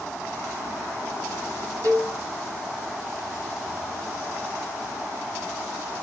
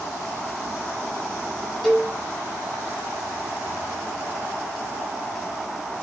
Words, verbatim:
(no speech)